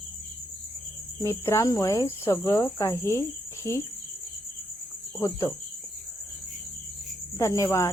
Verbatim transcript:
मित्रांमुळे सगळं काही ठीक होतं. धन्यवाद.